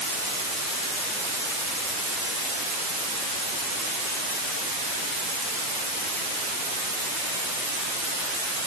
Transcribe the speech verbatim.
(no speech)